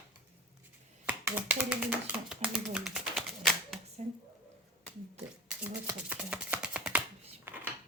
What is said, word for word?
Rehberliğini şapkalı boyayacağım. Bakın. Dur. Evet, bakacağım.